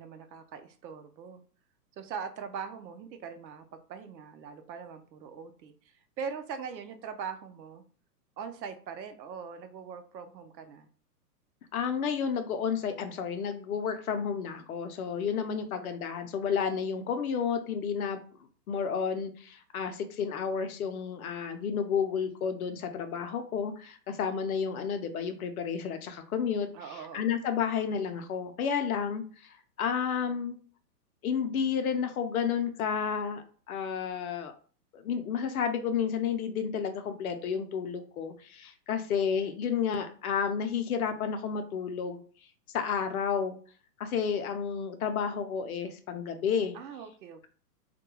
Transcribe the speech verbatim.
naman nakakaistorbo. So sa trabaho mo, hindi ka rin makakapagpahinga, lalo pa naman puro O T. Pero sa ngayon, yung trabaho mo, on-site pa rin o nagwo-work from home ka na? Ah, ngayon nag-o-onsite, I'm sorry, nagwo-work from home na ako. So, yun naman yung kagandahan. So, wala na yung commute, hindi na more on ah, sixteen hours yung ah, ginugugol ko doon sa trabaho ko. Kasama na yung ano, 'di ba, yung preparation at saka commute. Ah, Oo. nasa bahay na lang ako. Kaya lang, um, hindi rin ako gano'n ka ah, min masasabi ko minsan na hindi din talaga kumpleto yung tulog ko. Kasi yun nga, um, nahihirapan ako matulog sa araw. Kasi ang trabaho ko is panggabi. Ah, okey, ok